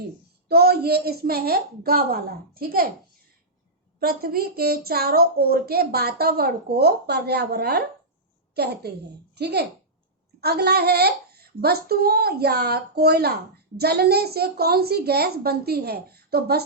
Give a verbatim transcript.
तो ये इसमें है गा वाला, ठीक है। पृथ्वी के चारों ओर के वातावरण को पर्यावरण कहते हैं, ठीक है। अगला है वस्तुओं या कोयला जलने से कौन सी गैस बनती है। तो